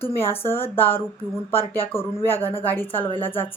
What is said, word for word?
तुम्ही असं दारू पिऊन पार्ट्या करून वेगानं गाडी चालवायला जात